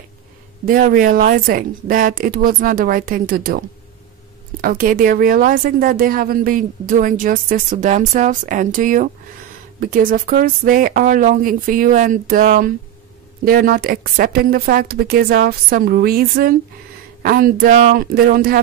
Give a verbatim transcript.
they are realizing that it was not the right thing to do. Okay, they are realizing that they haven't been doing justice to themselves and to you, because of course they are longing for you, and um, they are not accepting the fact because of some reason, and uh, they don't have